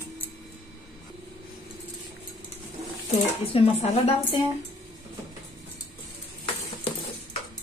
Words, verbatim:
तो इसमें मसाला डालते हैं।